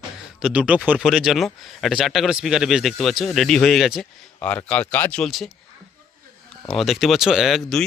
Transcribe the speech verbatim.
তো দুটো ফোর ফোরের জন্য একটা চারটা করে স্পিকারের বেস দেখতে পাচ্ছ রেডি হয়ে গেছে, আর কাজ চলছে দেখতে পাচ্ছ। এক দুই